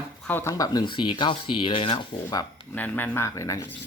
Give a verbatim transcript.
เข้าทั้งแบบหนึ่งสี่เก้าสี่เลยนะโอ้โหแบบแน่นแม่นมากเลยนะ